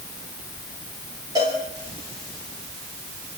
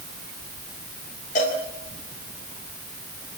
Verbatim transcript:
(no speech)